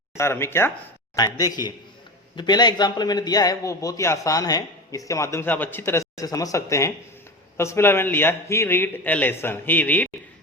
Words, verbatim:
अनुसार हमें क्या आए। देखिए जो पहला एग्जाम्पल मैंने दिया है वो बहुत ही आसान है, इसके माध्यम से आप अच्छी तरह से समझ सकते हैं। सबसे पहला मैंने लिया ही रीड ए लेसन, ही रीड